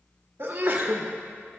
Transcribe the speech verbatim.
(no speech)